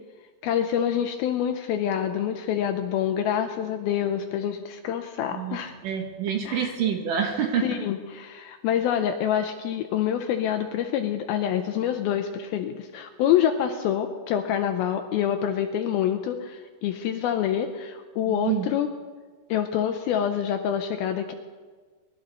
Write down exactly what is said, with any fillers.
Cara, esse ano a gente tem muito feriado, muito feriado bom, graças a Deus, pra gente descansar. Nossa, é, a gente precisa. Sim. Mas olha, eu acho que o meu feriado preferido, aliás, os meus dois preferidos. Um já passou, que é o carnaval, e eu aproveitei muito e fiz valer. O Hum. outro, eu tô ansiosa já pela chegada aqui.